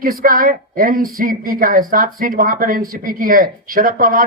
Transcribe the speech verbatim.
किसका है? एनसीपी का है। सात सीट वहां पर एनसीपी की है। शरद पवार